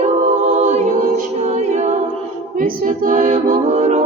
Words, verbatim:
Пресвятая Богородице,